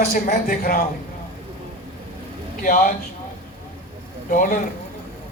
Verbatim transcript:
से मैं देख रहा हूं कि आज डॉलर